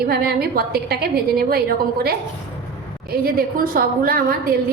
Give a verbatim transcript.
এইভাবে আমি প্রত্যেকটাকে ভেজে নেব এইরকম করে। এই যে দেখুন সবগুলো আমার তেল দিয়ে